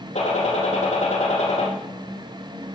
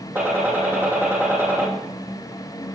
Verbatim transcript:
(no speech)